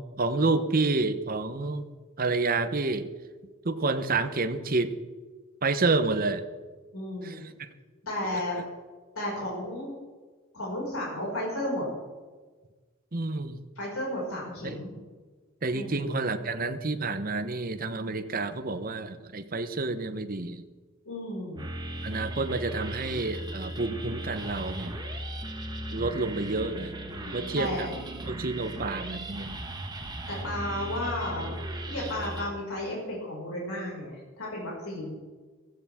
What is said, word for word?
ของลูกพี่ของภรรยาพี่ทุกคนสามเข็มฉีดไฟเซอร์หมดเลยอืมแต่แต่ของของลูกสาวไฟเซอร์หมดอืมไฟเซอร์หมดสามแต่เข็มแต่จอืมริงๆพอหลังจากนั้นที่ผ่านมานี่ทางอเมริกาเขาบอกว่าไอ้ไฟเซอร์เนี่ยไม่ดีอืมอนาคตมันจะทำให้เอ่อภูมิคุ้มกันเราเนี่ยลดลงไปเยอะเลยเมื่อเทียบแต่กับพวกชิโนฟาร์มอะไรพวกเนี้ยแต่ปาว่าพี่ปาปามีไซเอฟเฟกต์ของโมเดอร์นาไงถ้าเป็นวัคซีน